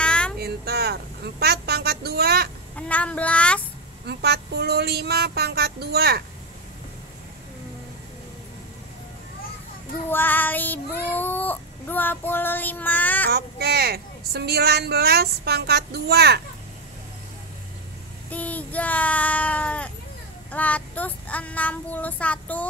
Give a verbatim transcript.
Pintar. empat pangkat dua. enam belas. empat puluh lima pangkat dua. dua ribu dua puluh lima. Oke. sembilan belas pangkat dua. tiga ratus enam puluh satu.